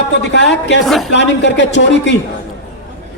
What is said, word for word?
आपको दिखाया कैसे प्लानिंग करके चोरी की।